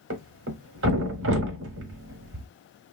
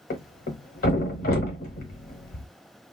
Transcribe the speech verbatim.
(no speech)